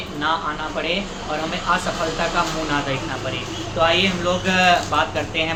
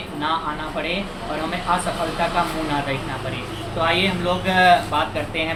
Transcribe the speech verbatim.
ना आना पड़े और हमें असफलता का मुंह ना देखना पड़े। तो आइए हम लोग बात करते हैं